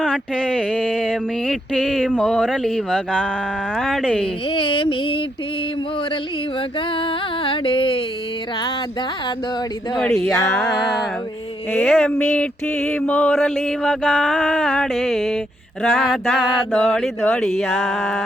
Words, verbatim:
કાંઠે મીઠી મોરલી વગાડે મીઠી મોરલી વગાડે રાધા દોડી દોડી આવે એ મીઠી મોરલી વગાડે રાધા દોડી દોડી આવે